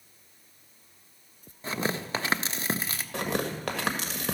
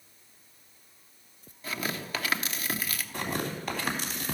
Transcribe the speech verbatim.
(no speech)